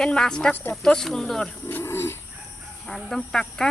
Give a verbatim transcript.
মাছটা কত সুন্দর, একদম টাটকা।